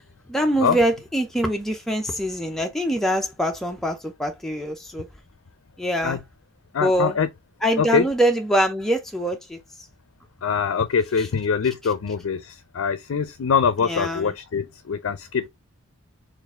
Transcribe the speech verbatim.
That movie, Well, I think it came with different season. I think it has part one, part two, part three also. I, Yeah. I, But I, I I okay. downloaded it, but I'm yet to watch it. Uh, okay, so it's in your list of movies. Uh, since none of us has Yeah. watched it, we can skip.